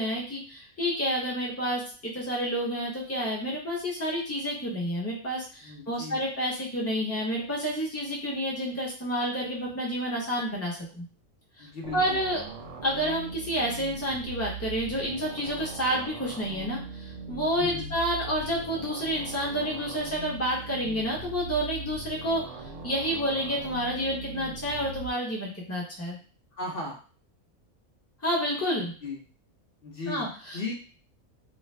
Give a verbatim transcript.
हैं कि ठीक है, अगर मेरे पास इतने सारे लोग हैं तो क्या है, मेरे पास ये सारी चीज़ें क्यों नहीं है? मेरे पास हुँ, बहुत जी। सारे पैसे क्यों नहीं है? मेरे पास ऐसी चीज़ें क्यों नहीं है जिनका इस्तेमाल करके मैं अपना जीवन आसान बना सकूँ? जी, और बिल्कुल। अगर हम किसी ऐसे इंसान की बात करें जो इन सब चीज़ों के साथ भी खुश नहीं है ना, वो हुँ, इंसान और जब वो दूसरे इंसान दोनों एक-दूसरे से अगर बात करेंगे ना, तो वो दोनों एक-दूसरे को यही बोलेंगे तुम्हारा जीवन कितना अच्छा है और तुम्हारा जीवन कितना अच्छा है। हाँ, हाँ। हाँ, बिल्कुल। जी। जी, हाँ, जी।